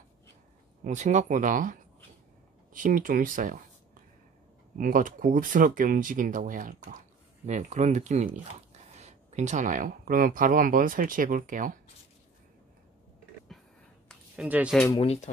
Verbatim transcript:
어, 생각보다 힘이 좀 있어요. 뭔가 고급스럽게 움직인다고 해야 할까. 네, 그런 느낌입니다. 괜찮아요. 그러면 바로 한번 설치해 볼게요. 현재 제 모니터